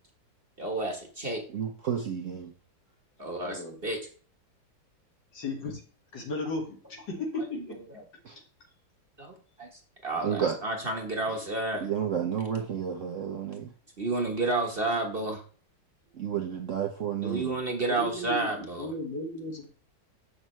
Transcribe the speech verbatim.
Your ass a chick. You pussy again. Oh, that's a bitch. See, pussy. I can smell it off you. Y'all let's start trying to get outside. You don't got no work in your head, nigga. You want to get outside, bro? You ready to die for a nigga? You want to get outside, bro?